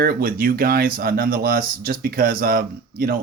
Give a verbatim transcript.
with you guys, uh, nonetheless, just because, uh, you know,